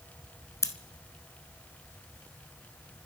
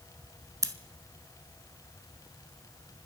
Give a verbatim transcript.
(no speech)